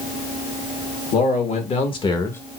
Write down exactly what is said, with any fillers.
Laura went downstairs